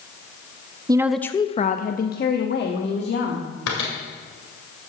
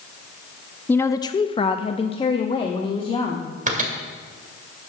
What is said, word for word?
You know, the tree frog had been carried away when he was young.